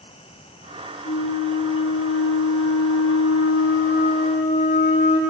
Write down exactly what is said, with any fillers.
(no speech)